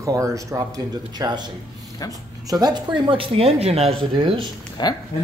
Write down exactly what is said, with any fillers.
car is dropped into the chassis. Okay. So that's pretty much the engine as it is. Okay. And